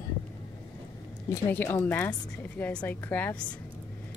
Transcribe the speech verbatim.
You can make your own masks if you guys like crafts.